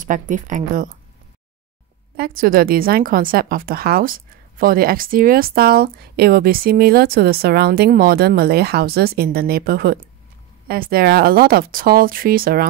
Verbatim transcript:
perspective angle. Back to the design concept of the house. For the exterior style, it will be similar to the surrounding modern Malay houses in the neighborhood. As there are a lot of tall trees around